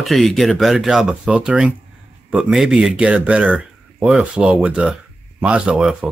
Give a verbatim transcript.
you get a better job of filtering, but maybe you'd get a better oil flow with the Mazda oil filter.